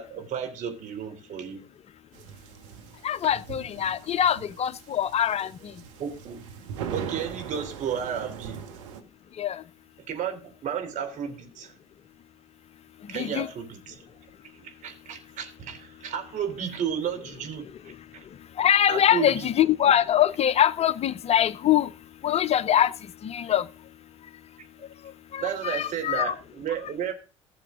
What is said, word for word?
vibes up a room for you? That's what I told you now. Either of the gospel or R and B. Okay, any gospel or R and B. Yeah. Okay, my, my one is Afrobeat. Any Juju. Afrobeat. Afrobeat, oh, not Juju. Eh, we have the Afrobeat. Juju one. Okay, Afrobeat. Like who? wh- Which of the artists do you love? That's what I said now. Rep, rep